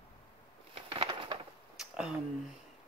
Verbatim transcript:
um,